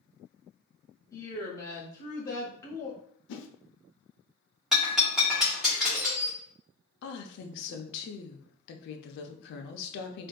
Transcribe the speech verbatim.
Here, man, through that door. I think so too, agreed the little colonel, stopping to